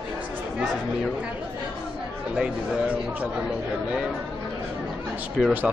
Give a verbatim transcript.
This is Miro, a lady there, which I don't know her name. Spiros